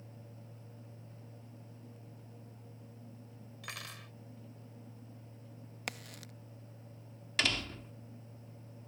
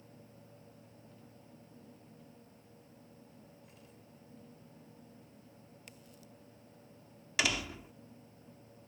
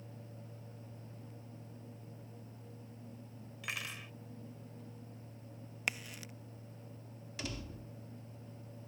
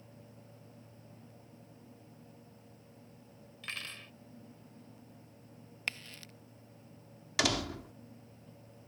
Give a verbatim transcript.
(no speech)